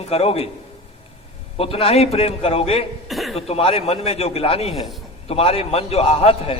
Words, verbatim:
करोगे उतना ही प्रेम करोगे तो तुम्हारे मन में जो गिलानी है, तुम्हारे मन जो आहत है,